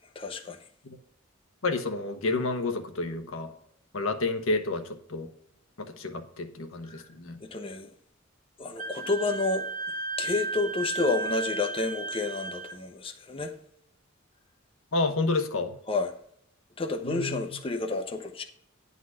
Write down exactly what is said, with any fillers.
確かに。やっぱりそのゲルマン語族というか、まあラテン系とはちょっとまた違ってっていう感じですよね。えっとね、あの言葉の系統としては同じラテン語系なんだと思うんですけどね。ああ、本当ですか。はい。ただ文章の作り方がちょっと